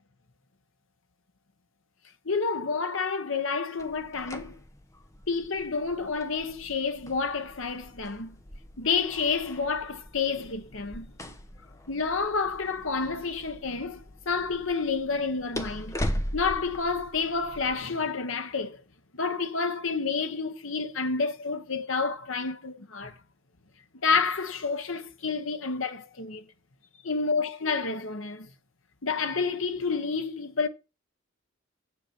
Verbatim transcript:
You know what I have realized over time? People don't always chase what excites them, they chase what stays with them. Long after a conversation ends, some people linger in your mind, not because they were flashy or dramatic, but because they made you feel understood without trying too hard. That's a social skill we underestimate: emotional resonance. The ability to leave people